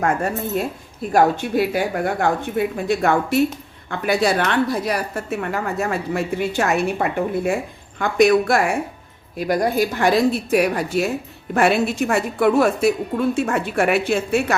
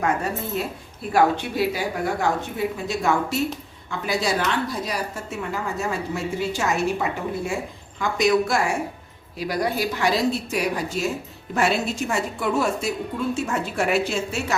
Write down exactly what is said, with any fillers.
बाजार नाही आहे, ही गावची भेट आहे. बघा, गावची भेट म्हणजे गावठी आपल्या ज्या रान भाज्या असतात ते मला माझ्या मैत्रिणीच्या आईने पाठवलेले आहे. हा पेवगा आहे. हे बघा, हे भारंगीचे आहे भाजी आहे. ही भारंगीची भाजी कडू असते, उकडून ती भाजी करायची असते.